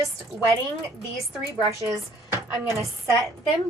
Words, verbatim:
Just wetting these three brushes, I'm going to set them